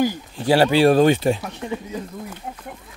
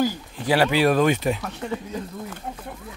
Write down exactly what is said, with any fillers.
¿Y quién le pidió Dewey usted? ¿Quién le pidió Dewey?